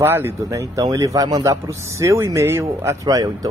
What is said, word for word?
válido, né? Então ele vai mandar para o seu e-mail a trial. Então